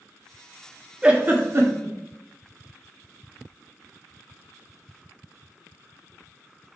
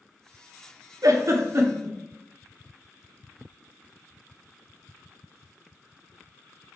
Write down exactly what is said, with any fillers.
(no speech)